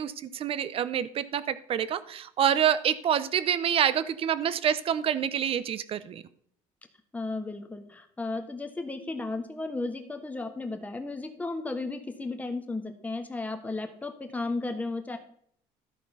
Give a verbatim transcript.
उस चीज़ से मेरे अ, मेरे पे इतना इफ़ेक्ट पड़ेगा और अ, एक पॉज़िटिव वे में ही आएगा क्योंकि मैं अपना स्ट्रेस कम करने के लिए ये चीज़ कर रही हूँ। अ, बिल्कुल। अ, तो जैसे देखिए डांसिंग और म्यूज़िक का तो जो आपने बताया म्यूज़िक तो हम कभी भी किसी भी टाइम सुन सकते हैं, चाहे आप लैपटॉप पे काम कर रहे हो, चाहे